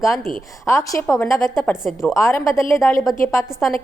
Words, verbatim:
ಗಾಂಧಿ ಆಕ್ಷೇಪವನ್ನ ವ್ಯಕ್ತಪಡಿಸಿದ್ರು. ಆರಂಭದಲ್ಲೇ ದಾಳಿ ಬಗ್ಗೆ ಪಾಕಿಸ್ತಾನಕ್ಕೆ